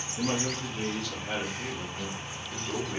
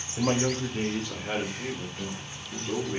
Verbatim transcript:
Somebody else could do some attitude, but it's over.